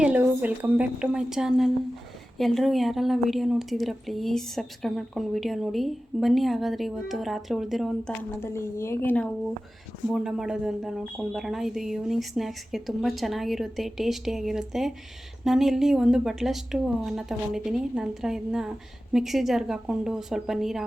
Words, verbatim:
Hello welcome back to my channel. ಎಲ್ಲರೂ ಯಾರೆಲ್ಲ video ನೋಡ್ತಿದ್ದೀರಾ ಪ್ಲೀಸ್ ಸಬ್ಸ್ಕ್ರೈಬ್ ಮಾಡ್ಕೊಂಡು ವೀಡಿಯೋ ನೋಡಿ ಬನ್ನಿ. ಹಾಗಾದರೆ ಇವತ್ತು ರಾತ್ರಿ ಉಳಿದಿರುವಂಥ ಅನ್ನದಲ್ಲಿ ಹೇಗೆ ನಾವು ಬೋಂಡ ಮಾಡೋದು ಅಂತ ನೋಡ್ಕೊಂಡು ಬರೋಣ. ಇದು ಈವ್ನಿಂಗ್ ಸ್ನ್ಯಾಕ್ಸ್ಗೆ ತುಂಬ ಚೆನ್ನಾಗಿರುತ್ತೆ, ಟೇಸ್ಟಿಯಾಗಿರುತ್ತೆ. ನಾನು ಇಲ್ಲಿ ಒಂದು ಬಟ್ಲಷ್ಟು ಅನ್ನ ತೊಗೊಂಡಿದ್ದೀನಿ. ನಂತರ ಇದನ್ನ ಮಿಕ್ಸಿ ಜಾರ್ಗೆ ಹಾಕ್ಕೊಂಡು ಸ್ವಲ್ಪ ನೀರು